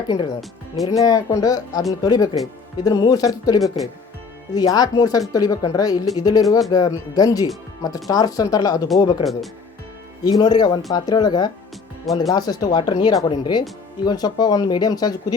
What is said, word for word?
ಹಾಕಿನ್ರಿ ಅದು ನೀರನ್ನೇ ಹಾಕ್ಕೊಂಡು ಅದನ್ನ ತೊಳಿಬೇಕು ರೀ. ಇದನ್ನು ಮೂರು ಸರ್ತಿ ತೊಳಿಬೇಕು ರೀ. ಇದು ಯಾಕೆ ಮೂರು ಸರ್ತಿ ತೊಳಿಬೇಕಂದ್ರೆ ಇಲ್ಲಿ ಇದರಲ್ಲಿರುವ ಗಂಜಿ ಮತ್ತು ಸ್ಟಾರ್ಚ್ ಅಂತಾರಲ್ಲ ಅದು ಹೋಗ್ಬೇಕ್ರಿ ಅದು. ಈಗ ನೋಡ್ರಿ ಒಂದು ಪಾತ್ರೆ ಒಳಗೆ ಒಂದು ಗ್ಲಾಸ್ ಅಷ್ಟು ವಾಟರ್ ನೀರು ಹಾಕೊಂಡಿನಿ ರೀ. ಈಗ ಒಂದು ಸ್ವಲ್ಪ ಒಂದು ಮೀಡಿಯಮ್ ಸೈಜ್ ಕುದಿ